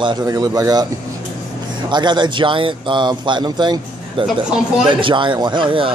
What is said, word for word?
Flash, I think I live back up. I got that giant uh, platinum thing. That, the that, pump one? That giant one. Hell yeah.